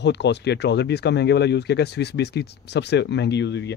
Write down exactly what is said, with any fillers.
बहुत कॉस्टली है। ट्राउज़र भी इसका महंगे वाला यूज़ किया गया, स्विस भी इसकी सबसे महंगी यूज़ हुई है।